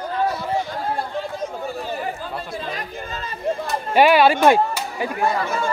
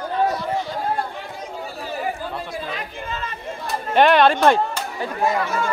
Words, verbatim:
এ আরিফ ভাই